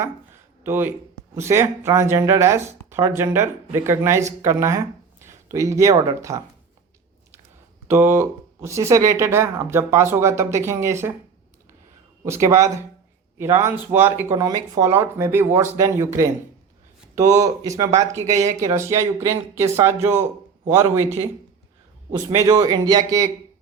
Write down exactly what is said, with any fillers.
तो उसे transgender as third gender recognise करना है। तो ये ऑर्डर था, तो उसी से रिलेटेड है। अब जब पास होगा तब देखेंगे इसे। उसके बाद ईरान्स वॉर इकोनॉमिक फॉलआउट में बी वर्स देन यूक्रेन। तो इसमें बात की गई है कि रशिया यूक्रेन के साथ जो वॉर हुई थी उसमें जो इंडिया के